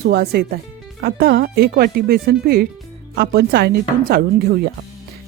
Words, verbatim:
सुवास येत आहे. आता एक वाटी बेसन पीठ आपण चाळणीतून चाळून घेऊया.